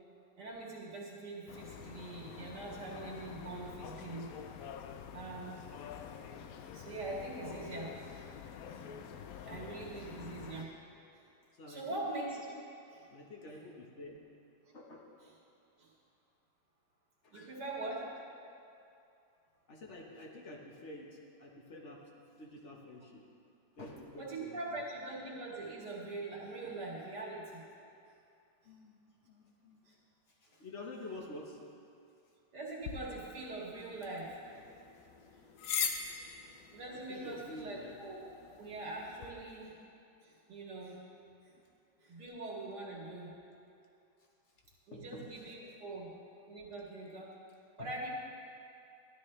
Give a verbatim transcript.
And I'm going to investigate physically. You're not having any more physically. Um, so yeah, I think it's easier. I really think it's easier. So So I what think makes I think I need to stay. you prefer what? I said I, I think I prefer it. I prefer that digital friendship. Face to But face. digital friendship don't give us the ease of real, li- real life reality. It doesn't give us what? Doesn't give us the feel of real life. It doesn't make us feel like oh, we are actually, you know, doing what we want to do. We just give it for nigga, nigga. But I mean,